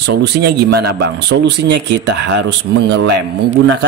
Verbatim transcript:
Solusinya gimana Bang? Solusinya kita harus mengelem menggunakan